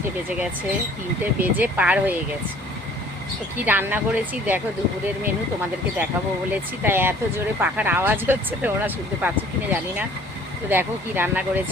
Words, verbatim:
বেজে গেছে, তিনটে বেজে পার হয়ে গেছে। তো কী রান্না করেছি দেখো, দুপুরের মেনু তোমাদেরকে দেখাবো বলেছি, তাই এত জোরে পাখার আওয়াজ হচ্ছে, তোমরা শুনতে পাচ্ছ কিনা জানি না। তো দেখো কি রান্না করেছি।